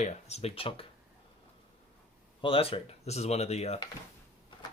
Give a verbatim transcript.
Yeah, it's a big chunk. Oh, that's right. This is one of the uh,